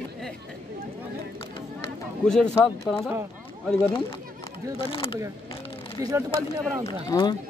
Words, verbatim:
कुछ साफ परांठा और गर्म जो गर्म हो गया टी-शर्ट पाल दिया परांठा हां